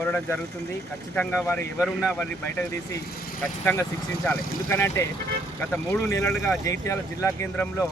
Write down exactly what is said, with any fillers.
కోరడం జరుగుతుంది. ఖచ్చితంగా వారు ఎవరున్నా వారిని బయటకు తీసి ఖచ్చితంగా శిక్షించాలి. ఎందుకనంటే గత మూడు నెలలుగా జగిత్యాల జిల్లా కేంద్రంలో